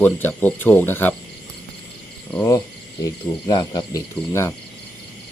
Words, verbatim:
คนจะพบโชคนะครับโอ้เด็กถูกงามครับเด็กถูกงาม